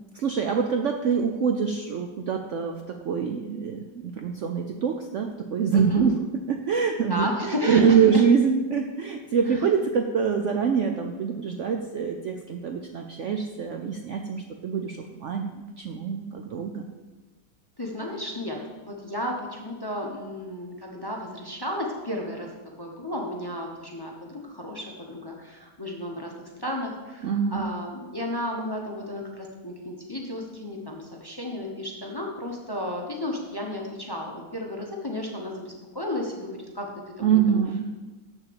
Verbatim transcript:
Слушай, а вот когда ты уходишь э, куда-то в такой э, информационный детокс, да, в такой Мгм. загул в Так. другую жизнь, тебе приходится как-то заранее там предупреждать э, тех, с кем ты обычно общаешься, объяснять им, что ты будешь оффлайн, почему, как долго? Ты знаешь, нет. Вот я почему-то, м, когда возвращалась, первый раз такое было, у меня тоже моя подруга, хорошая подруга, мы живем в разных странах, Мгм. а, и она могла там, вот она как раз таки мне какие-нибудь видео скинет, там сообщения напишет, она просто видела, что я не отвечала. Вот первые разы, конечно, она забеспокоилась и говорит, как-то ты такой там Мгм.